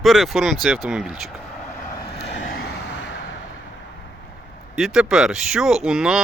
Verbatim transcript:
переоформимо цей автомобільчик. І тепер, що у нас